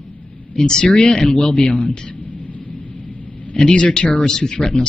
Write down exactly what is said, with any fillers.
in Syria and well beyond. And these are terrorists who threaten us